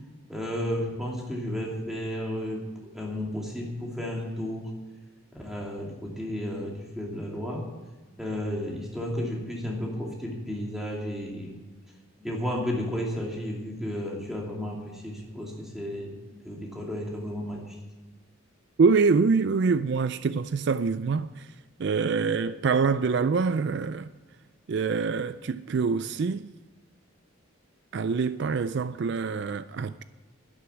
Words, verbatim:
Heu, je pense que je vais faire, heu, p mon possible pour faire un tour, heu, du côté, heu, du fleuve la Loire, heu, histoire que je puisse un peu profiter du paysage et et voir un peu de quoi il s'agit vu que, heu, tu as vraiment apprécié, je suppose que c'est le décor doit être vraiment magnifique. Oui, oui, oui, oui, oui, moi je te conseille ça vivement. Euh, parlant de la Loire, euh, euh, tu peux aussi aller par exemple euh, à